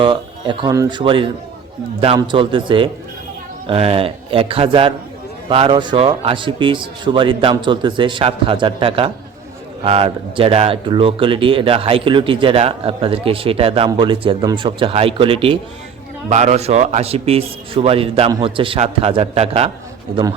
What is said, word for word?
এখন সুপারির দাম চলতেছে এক হাজার বারোশো আশি পিস সুপারির দাম চলতেছে সাত হাজার টাকা। আর যেটা একটু লো কোয়ালিটি, এটা হাই কোয়ালিটি যেটা আপনাদেরকে সেটা দাম বলেছি, একদম সবচেয়ে হাই কোয়ালিটি বারোশো আশি পিস সুপারির দাম হচ্ছে সাত হাজার টাকা। একদম